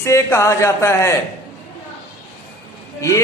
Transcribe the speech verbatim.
से कहा जाता है। ये